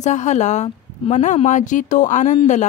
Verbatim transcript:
झाला, मना माझी तो आनंदला.